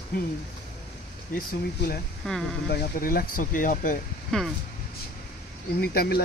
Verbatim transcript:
ये swimming pool है, तो बंदा यहाँ पे रिलैक्स होके यहाँ पे इवनिंग टाइम में